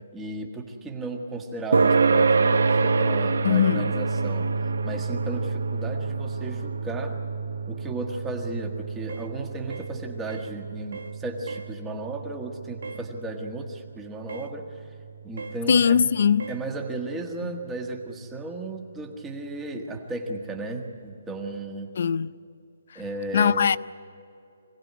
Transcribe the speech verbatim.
E por que que não consideravam as pela marginalização, mas sim pela dificuldade de você julgar o que o outro fazia, porque alguns têm muita facilidade em certos tipos de manobra, outros têm facilidade em outros tipos de manobra, então sim, é, sim. é mais a beleza da execução do que a técnica, né? Então... Sim. É... Não, é...